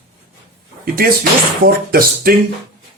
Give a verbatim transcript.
It is used for testing